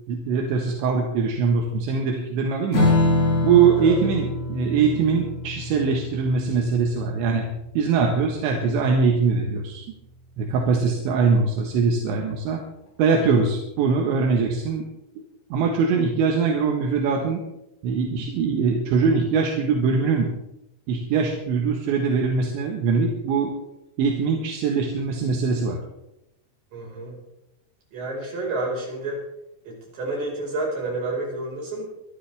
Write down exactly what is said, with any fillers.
yetersiz kaldık diye düşünüyorum dostum. Senin de fikirlerini alayım da. Bu eğitimin, eğitimin kişiselleştirilmesi meselesi var. Yani biz ne yapıyoruz? Herkese aynı eğitimi veriyoruz. E, kapasitesi de aynı olsa, seviyesi de aynı olsa dayatıyoruz. Bunu öğreneceksin. Ama çocuğun ihtiyacına göre o müfredatın, e, çocuğun ihtiyaç duyduğu bölümünün ihtiyaç duyduğu sürede verilmesine yönelik bu eğitimin kişiselleştirilmesi meselesi var. Hı hı. Yani şöyle abi şimdi e, temel eğitim zaten hani vermek zorundasın.